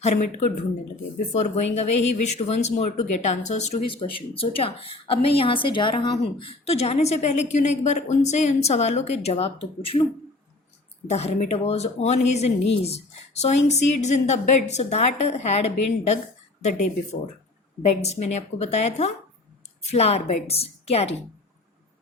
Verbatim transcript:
Hermit को ढूंढने लगे। Before going away he wished once more to get answers to his question. सोचा अब मैं यहाँ से जा रहा हूँ तो जाने से पहले क्यों ना एक बार उनसे उन सवालों के जवाब तो पूछ लूँ। The hermit was on his knees, sowing seeds in the beds that had been dug the day before. Beds मैंने आपको बताया था, flower beds, क्यारी।